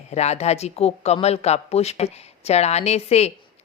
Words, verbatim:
राधा जी को कमल का पुष्प चढ़ाने से